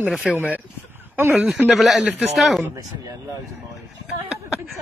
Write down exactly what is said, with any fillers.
I'm going to film it. I'm going to never let her live this down.